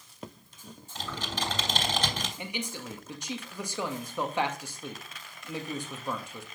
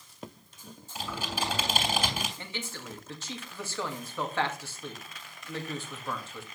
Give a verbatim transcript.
And instantly, the chief of the Skullions fell fast asleep, and the goose was burnt to his